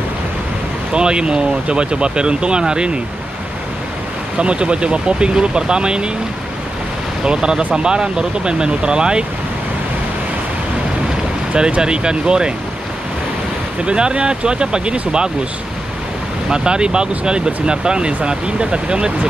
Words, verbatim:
Kong lagi mau coba-coba peruntungan hari ini. Kita mau coba-coba popping dulu pertama ini. Kalau terada sambaran baru tuh main-main ultralight. Cari-cari ikan goreng. Sebenarnya cuaca pagi ini sudah bagus. Matahari bagus sekali bersinar terang dan sangat indah. Tapi kamu lihat di